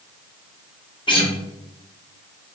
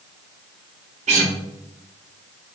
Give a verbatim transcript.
(no speech)